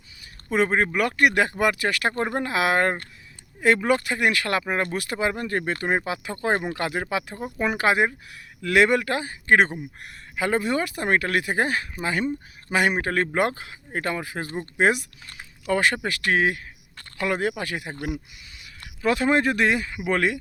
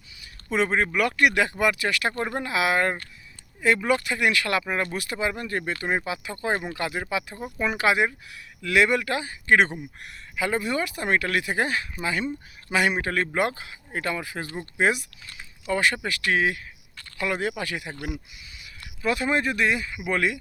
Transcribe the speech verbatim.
পুরোপুরি ব্লগটি দেখবার চেষ্টা করবেন। আর এই ব্লগ থেকে ইনশাল্লাহ আপনারা বুঝতে পারবেন যে বেতনের পার্থক্য এবং কাজের পার্থক্য, কোন কাজের লেভেলটা কীরকম। হ্যালো ভিউয়ার্স, আমি ইটালি থেকে মাহিম, মাহিম ইটালি ব্লগ, এটা আমার ফেসবুক পেজ। অবশ্যই পেজটি ফলো দিয়ে পাশেই থাকবেন। প্রথমে যদি বলি